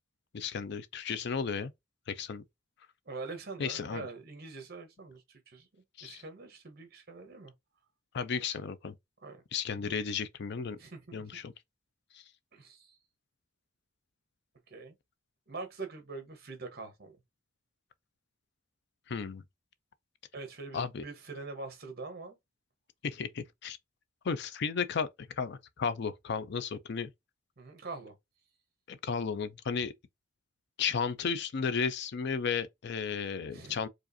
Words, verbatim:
İskender. Türkçesi ne oluyor ya? Alexander. Alexander. Neyse. Ha, İngilizcesi Alexander. Türkçesi. İskender işte. Büyük İskender değil mi? Ha, Büyük İskender o kadar. İskenderiye diyecektim ben de yanlış oldu. Okay. Mark Zuckerberg mi Frida Kahlo mu? Hmm. Evet, şöyle bir, Abi. bir frene bastırdı ama. Abi Frida Kahlo, Kahlo, Kahlo nasıl okunuyor? Hı hı, Kahlo. Kahlo'nun hani çanta üstünde resmi ve e, çant